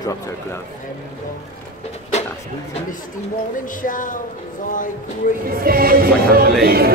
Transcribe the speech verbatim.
Drop to a glove. That's misty morning showers, I breathe. I can't believe